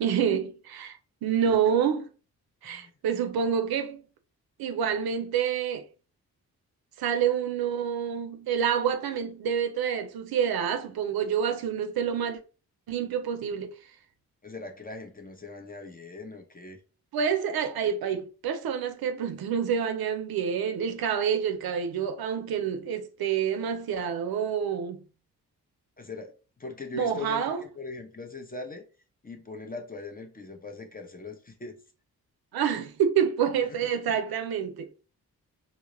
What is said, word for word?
No, pues supongo que igualmente sale uno, el agua también debe traer suciedad, supongo yo, así uno esté lo más limpio posible. ¿O será que la gente no se baña bien o qué? Pues hay, hay, hay personas que de pronto no se bañan bien, el cabello, el cabello, aunque esté demasiado ¿O será? Porque yo he visto gente que, mojado. por ejemplo, se sale y pone la toalla en el piso para secarse los pies. Pues exactamente.